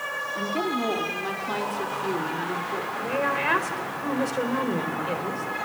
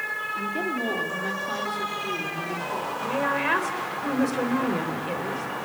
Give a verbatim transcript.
I'm getting more than my clients of you. May I ask who Mister Mannion is?